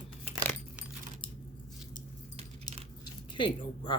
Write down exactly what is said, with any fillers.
Can't no rock.